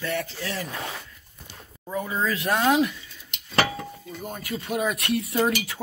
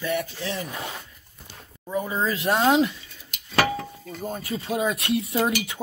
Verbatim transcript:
back in. Rotor is on. We're going to put our T thirty